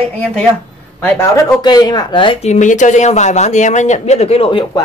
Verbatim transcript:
anh em thấy không? Máy báo rất ok em ạ. Đấy thì mình chơi cho anh em vài ván thì em đã nhận biết được cái độ hiệu quả